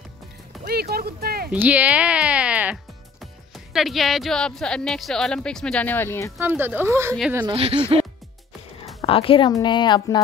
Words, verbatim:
एक और कुत्ता है। ये लड़कियां हैं जो अब नेक्स्ट ओलंपिक्स में जाने वाली हैं। हम दो दो ये दोनों। आखिर हमने अपना